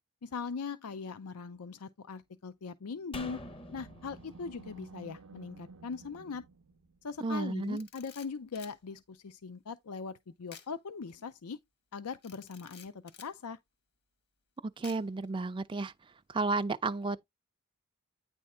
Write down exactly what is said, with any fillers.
Misalnya kayak merangkum satu artikel tiap minggu. Nah, hal itu juga bisa ya meningkatkan semangat. Sesekali Oalah, adakan juga diskusi singkat lewat video call pun bisa sih agar kebersamaannya tetap terasa. oke bener banget ya. Kalau ada anggota